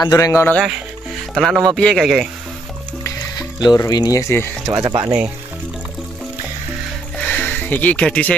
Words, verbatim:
Tandur yang kono kah? Tenan apa piye kae kae? Lur winine sih coba-coba nih. Iki gadise